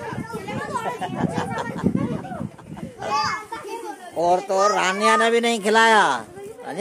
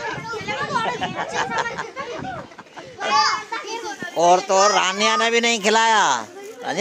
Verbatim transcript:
और तो रानिया ने भी नहीं खिलाया।